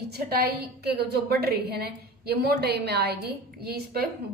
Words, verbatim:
छटाई के जो बढ़ रही है ना, ये मोटाई में आएगी, ये इस पे